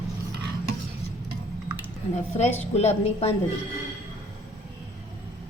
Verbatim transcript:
અને ફ્રેશ ગુલાબની પાંદડી.